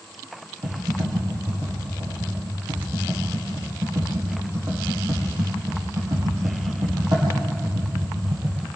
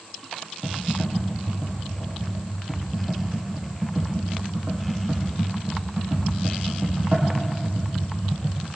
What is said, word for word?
(no speech)